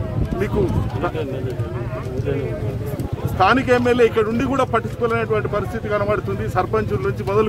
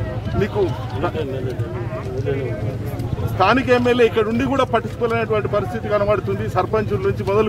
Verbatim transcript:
నీకు స్థానిక ఎమ్మెల్యే ఇక్కడ ఉండి కూడా పట్టించుకోలేనటువంటి పరిస్థితి కనబడుతుంది. సర్పంచుల నుంచి మొదలు